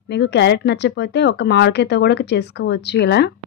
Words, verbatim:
మీకు క్యారెట్ నచ్చకపోతే ఒక మామిడికాయతో కూడా చేసుకోవచ్చు ఇలా.